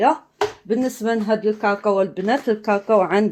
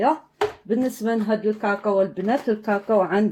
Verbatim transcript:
بالنسبة لهاد الكاكاو والبنات، الكاكاو عند